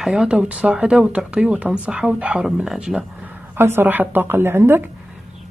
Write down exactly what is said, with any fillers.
حياته وتساعده وتعطيه وتنصحه وتحارب من أجله. هاي صراحة الطاقة اللي عندك.